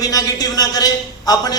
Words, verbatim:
negative ना करे, अपने